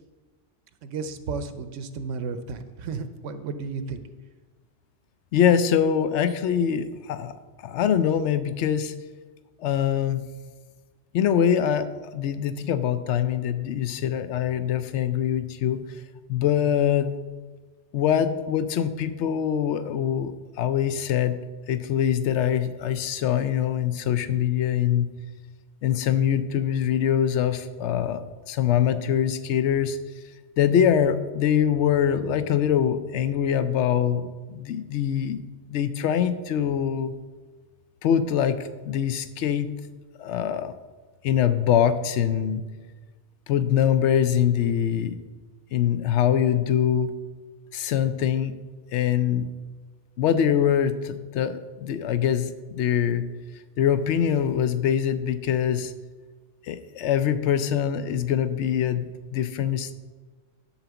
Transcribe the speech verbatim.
I guess it's possible, just a matter of time. what What do you think? Yeah, so actually, I, I don't know, man, because um, in a way, I, the, the thing about timing that you said, I, I definitely agree with you. But what what some people always said, at least that I, I saw, you know, in social media, in in some YouTube videos of uh, some amateur skaters, that they are they were like a little angry about the, the they trying to put like the skate uh, in a box and put numbers in the in how you do something, and what they were t- the, the I guess their their opinion was based because e- every person is gonna be a different